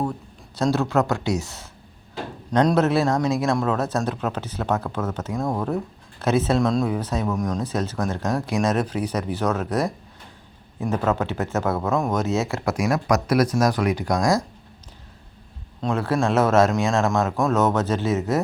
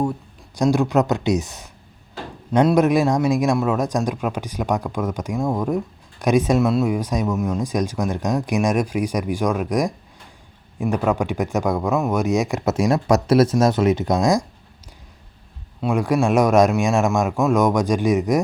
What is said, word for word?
Chandru properties நண்பர்களே, நாம் இன்றைக்கி நம்மளோட சந்துரு ப்ராப்பர்ட்டிஸில் பார்க்க போகிறது பார்த்திங்கன்னா ஒரு கரிசல் மண் விவசாய பூமி ஒன்று சேல்ஸுக்கு வந்திருக்காங்க. கிணறு ஃப்ரீ சர்வீஸோடு இருக்குது. இந்த ப்ராப்பர்ட்டி பற்றி தான் பார்க்க போகிறோம். ஒரு ஏக்கர் பார்த்திங்கன்னா பத்து லட்சம் தான் சொல்லிட்டு இருக்காங்க. உங்களுக்கு நல்ல ஒரு அருமையான இடமா இருக்கும். லோ பட்ஜெட்லேயும் இருக்குது.